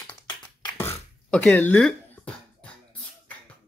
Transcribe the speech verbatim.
OK， 绿。